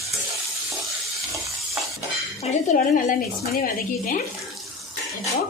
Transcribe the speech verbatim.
மஞ்சத்தூளோட நல்லா மிக்ஸ் பண்ணி வதக்கிட்டேன். இப்போ